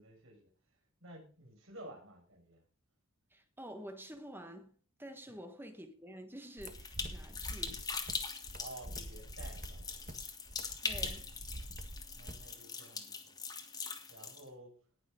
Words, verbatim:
对，确实。那你吃得完吗？感觉？哦，我吃不完，但是我会给别人就是拿去。哦，给别人带是吧？对。那那就非常不错。然后